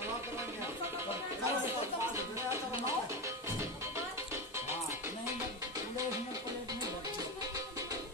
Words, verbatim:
नहीं